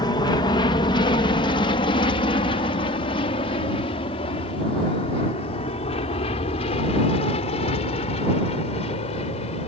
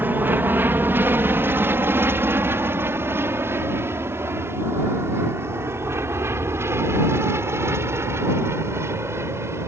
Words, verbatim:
(no speech)